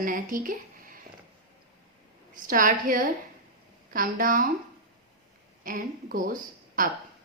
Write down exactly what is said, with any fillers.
है, ठीक है। Start here, come down and goes up.